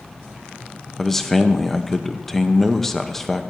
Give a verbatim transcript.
of his family, I could obtain no satisfaction.